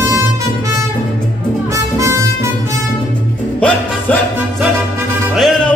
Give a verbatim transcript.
Set, set, set.